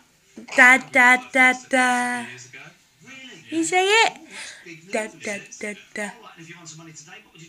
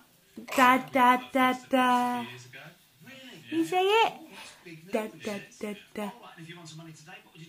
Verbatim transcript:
Da da da da. You say it. Da da da da.